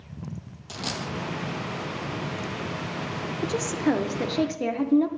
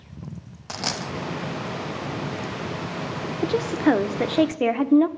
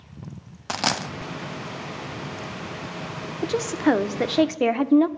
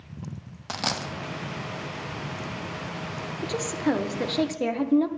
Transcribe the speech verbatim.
It is supposed that Shakespeare had no